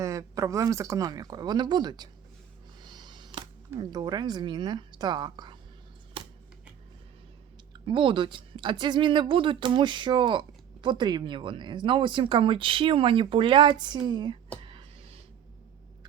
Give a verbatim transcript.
проблем з економікою. Вони будуть. Дурень, зміни. Так. Будуть. А ці зміни будуть, тому що потрібні вони. Знову сімка мечів, маніпуляції.